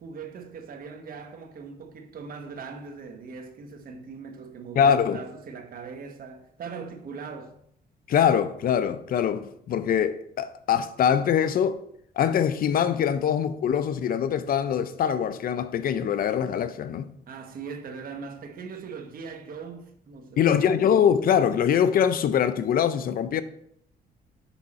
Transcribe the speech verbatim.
juguetes que salieron ya como que un poquito más grandes, de diez, quince centímetros, que movían los Claro, brazos y la cabeza, están articulados. claro, claro, claro. Porque a- hasta antes de eso, antes de He-Man, que eran todos musculosos y grandotes, estaban los de Star Wars, que eran más pequeños, lo de la Guerra de las Galaxias, ¿no? Así es, pero eran más pequeños y los G I. Joe, no sé Y los si... G I. Joe, claro, que los G I. Joe que eran súper articulados y se rompían.